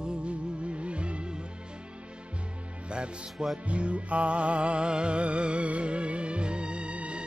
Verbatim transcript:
That's what you are.